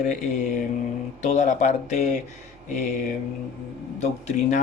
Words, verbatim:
en toda la parte eh, doctrinal